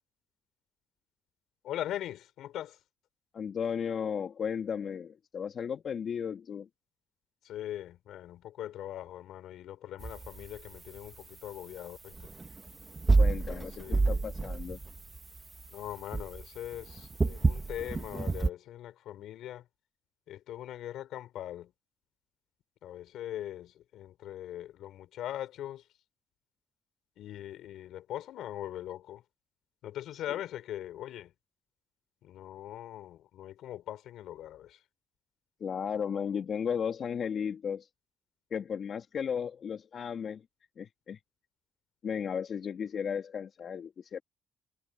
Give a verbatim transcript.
Hola, Argenis, ¿cómo estás? Antonio, cuéntame, estabas algo perdido tú. Sí, bueno, un poco de trabajo, hermano, y los problemas en la familia que me tienen un poquito agobiado, ¿viste? Cuéntame, ¿qué te está Sí, pasando? no, mano, a veces es un tema, ¿vale? A veces en la familia esto es una guerra campal. A veces entre los muchachos y, y la esposa me vuelve loco. ¿No te sucede a Sí, veces que, oye, no, no hay como paz en el hogar a veces? claro, man, yo tengo dos angelitos que por más que lo- los ame, men, a veces yo quisiera descansar, yo quisiera.